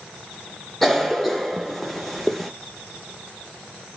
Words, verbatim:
(no speech)